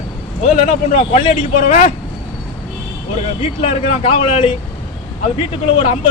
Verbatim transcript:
முதல்ல என்ன பண்ணுறான், கொள்ளையடிக்க போகிறவன் ஒரு வீட்டில் இருக்கிறான் காவலாளி, அது வீட்டுக்குள்ளே ஒரு ஐம்பது